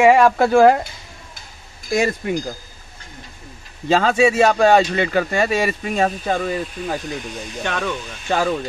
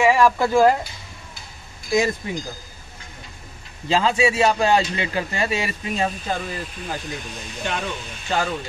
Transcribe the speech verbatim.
है आपका जो है एयर स्प्रिंग का, यहाँ से यदि आप आइसोलेट करते हैं तो एयर स्प्रिंग यहाँ से चारों एयर स्प्रिंग आइसोलेट हो जाएगी, चारों होगा चारों हो जाएगा।